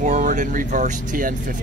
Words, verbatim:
forward and reverse T N fifteen.